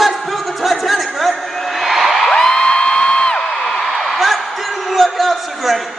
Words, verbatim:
guys built the Titanic, right? That didn't work out so great.